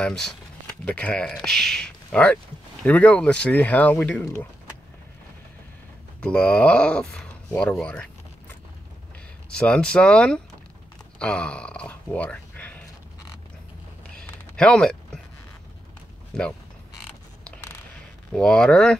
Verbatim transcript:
times the cash. All right, here we go. Let's see how we do. Glove, water, water. Sun, sun, ah, water. Helmet, no. Water,